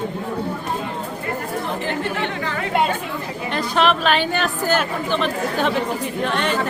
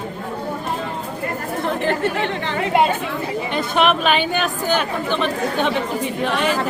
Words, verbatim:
সব লাইনে আছে, এখন তোমার দিতে হবে একটু ভিডিও। এই